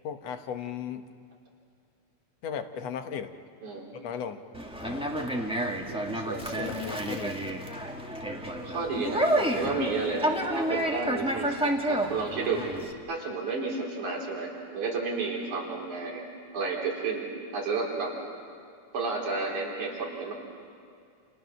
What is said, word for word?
พวกอาคมเพื่อแบบไปทำร้ายคนอื่นลดน้อยลง I've never been married, so I've never said anybody take part. Really? I've never been married either. It's my first time too. ลองคิดดูถ้าสมมติไม่มีศาสนาใช่ไหมมันก็จะไม่มีความห่วงใยอะไรเกิดขึ้นอาจจะแบบคนเราอาจจะเน้นเพียงคนแค่